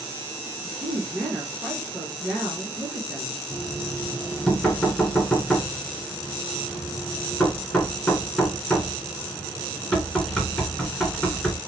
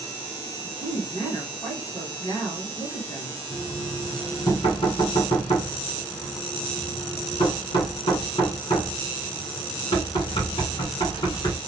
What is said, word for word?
These men are quite close now. Look at them.